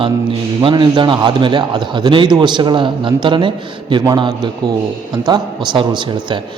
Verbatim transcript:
ವಿಮಾನ ನಿಲ್ದಾಣ ಆದಮೇಲೆ ಅದು ಹದಿನೈದು ವರ್ಷಗಳ ನಂತರನೇ ನಿರ್ಮಾಣ ಆಗಬೇಕು ಅಂತ ಹೊಸ ರೂಲ್ಸ್ ಹೇಳುತ್ತೆ.